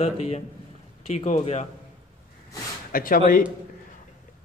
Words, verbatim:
जाती है। ठीक हो गया। अच्छा भाई